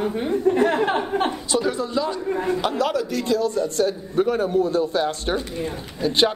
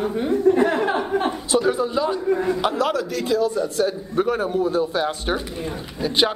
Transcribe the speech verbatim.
Mm-hmm. So there's a lot, a lot of details that said we're going to move a little faster. In chapter